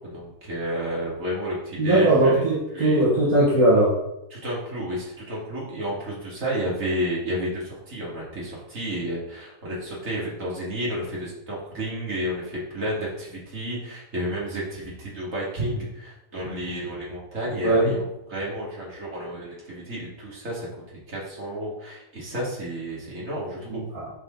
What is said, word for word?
Donc, heu, vraiment le petit déj, D'accord, donc tu tout tout inclus alors? tout inclus, oui, c'était tout inclus et en plus de ça, il y avait il y avait deux sorties. On a été sortis et heu, on est sauté avec dans une île, on a fait du snorkeling et on a fait plein d'activités. Il y avait même des activités de biking dans les dans les montagnes et et Ouais. on vraiment chaque jour on avait une activité et tout ça, ça coûtait quatre cents euros et ça c'est c'est énorme, je trouve.